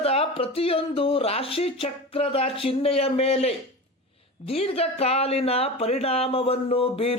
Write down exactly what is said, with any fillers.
ಪ್ರತಿಯೊಂದು ರಾಶಿ ಚಕ್ರದ ಚಿಹ್ನೆಯ ಮೇಲೆ ದೀರ್ಘಕಾಲೀನ ಪರಿಣಾಮವನ್ನು ಬೀರು